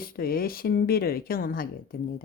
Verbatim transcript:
그리스도의 신비를 경험하게 됩니다.